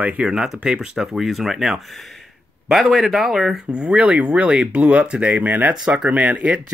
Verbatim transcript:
right here, not the paper stuff we're using right now. By the way, the dollar really, really blew up today, man. That sucker, man, it